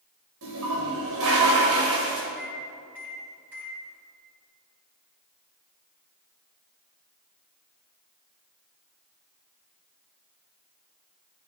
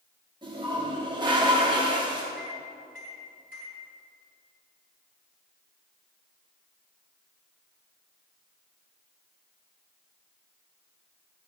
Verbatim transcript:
(no speech)